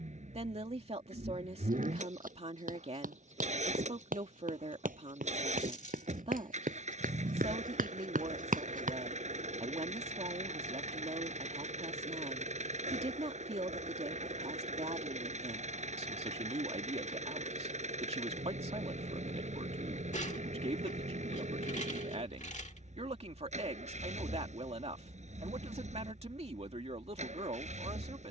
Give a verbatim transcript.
Then Lily felt the soreness come upon her again, and spoke no further upon the subject. But so the evening wore itself away, and when the squire was left alone at half past nine, he did not feel that the day had passed badly with him. This was such a new idea to Alice, that she was quite silent for a minute or two, which gave the pigeon the opportunity of adding, "You're looking for eggs, I know that well enough, and what does it matter to me whether you're a little girl or a serpent?"